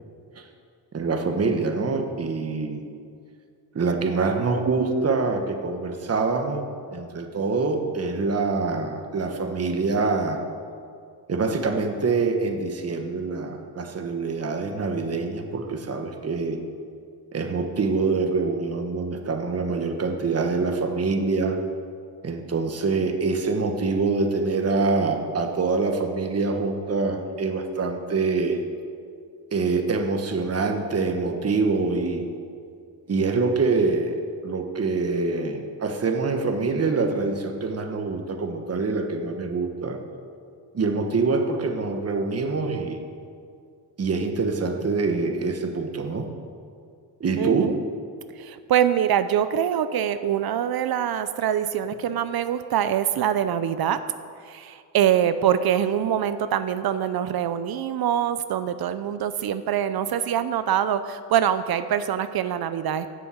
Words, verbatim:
en la familia, ¿no? Y la que más nos gusta que conversábamos entre todos es la, la familia, es básicamente en diciembre la, las celebridades navideñas, porque sabes que es motivo de reunión donde estamos la mayor cantidad de la familia. Entonces, ese motivo de tener a, a toda la familia junta es bastante eh, emocionante, emotivo y, y es lo que, lo que hacemos en familia y la tradición que más nos gusta como tal y la que más me gusta. Y el motivo es porque nos reunimos y, y es interesante de ese punto, ¿no? ¿Y tú? Ujú. Pues mira, yo creo que una de las tradiciones que más me gusta es la de Navidad. Eh, porque es en un momento también donde nos reunimos, donde todo el mundo siempre, no sé si has notado, bueno, aunque hay personas que en la Navidad